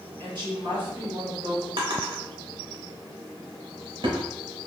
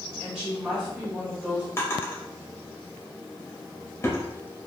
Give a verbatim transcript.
And she must be one of those